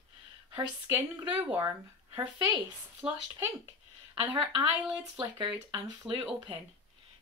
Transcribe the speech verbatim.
Her skin grew warm, her face flushed pink, and her eyelids flickered and flew open.